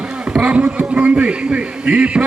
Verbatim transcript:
ప్రభుత్వం ఉంది. ఈ